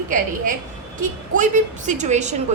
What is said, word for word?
कह रही है कि कोई भी सिचुएशन को